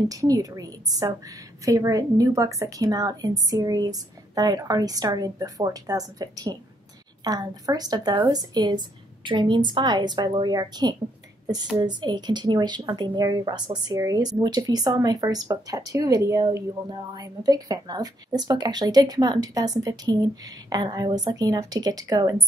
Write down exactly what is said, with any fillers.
continue to read. So favorite new books that came out in series that I'd already started before two thousand fifteen. And the first of those is Dreaming Spies by Lori R. King. This is a continuation of the Mary Russell series, which if you saw my first book tattoo video, you will know I am a big fan of. This book actually did come out in two thousand fifteen, and I was lucky enough to get to go and